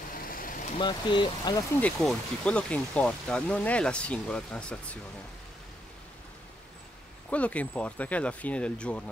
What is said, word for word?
ma che alla fin dei conti quello che importa non è la singola transazione. Quello che importa è che alla fine del giorno